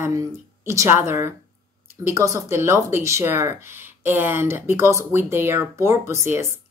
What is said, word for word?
um, each other, because of the love they share, and because with their purposes